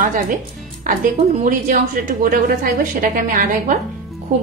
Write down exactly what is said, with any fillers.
যাবে। আর দেখুন মুড়ির যে অংশটা একটু গোটা গোটা থাকবে সেটাকে আমি আর একবার খুব